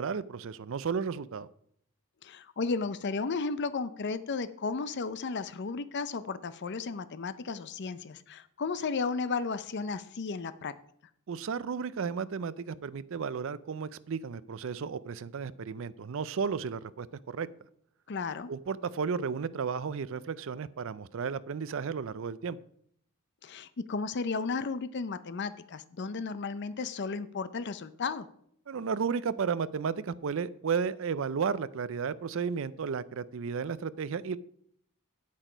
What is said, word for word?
el proceso, no solo el resultado. Oye, me gustaría un ejemplo concreto de cómo se usan las rúbricas o portafolios en matemáticas o ciencias. ¿Cómo sería una evaluación así en la práctica? Usar rúbricas de matemáticas permite valorar cómo explican el proceso o presentan experimentos, no solo si la respuesta es correcta. Claro. Un portafolio reúne trabajos y reflexiones para mostrar el aprendizaje a lo largo del tiempo. ¿Y cómo sería una rúbrica en matemáticas, donde normalmente solo importa el resultado? Bueno, una rúbrica para matemáticas puede, puede evaluar la claridad del procedimiento, la creatividad en la estrategia y